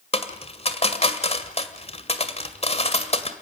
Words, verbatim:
(no speech)